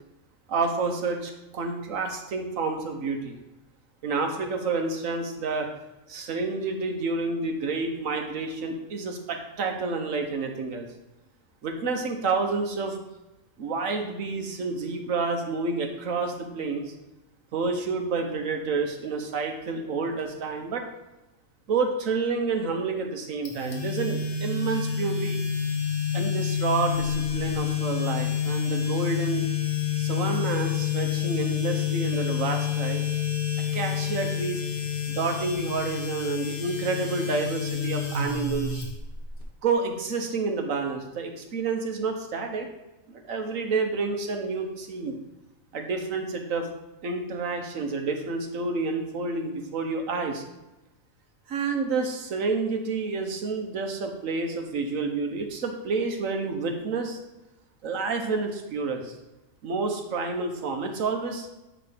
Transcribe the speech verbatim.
offer such contrasting forms of beauty. In Africa, for instance, the Serengeti during the Great Migration is a spectacle unlike anything else. Witnessing thousands of wild beasts and zebras moving across the plains, pursued by predators in a cycle old as time, but both thrilling and humbling at the same time. There's an immense beauty and this raw discipline of her life, and the golden savannas stretching endlessly under the vast sky, acacia trees dotting the horizon, and the incredible diversity of animals coexisting in the balance. The experience is not static, but every day brings a new scene, a different set of interactions, a different story unfolding before your eyes. And the Serengeti isn't just a place of visual beauty, it's a place where you witness life in its purest, most primal form. It's always